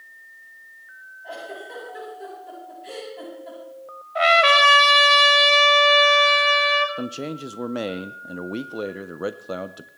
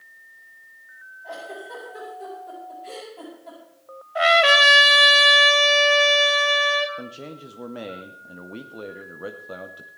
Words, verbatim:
Some changes were made, and a week later the red cloud